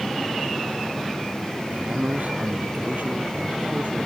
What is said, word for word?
Annos an die dritte und vierte